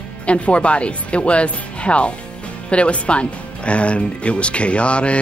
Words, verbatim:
and four bodies. It was hell, but it was fun. And it was chaotic.